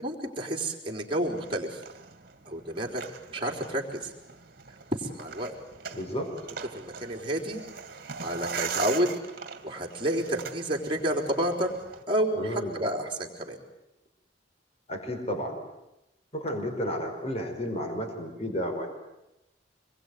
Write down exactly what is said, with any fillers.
ممكن تحس إن الجو مختلف أو دماغك مش عارفة تركز، بس مع الوقت بالظبط ممكن في المكان الهادي عقلك هيتعود وهتلاقي تركيزك رجع لطبيعتك أو حتى مم. بقى أحسن كمان. أكيد طبعا. شكرا جدا على كل هذه المعلومات المفيدة